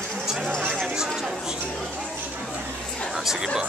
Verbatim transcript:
Ah, sige po.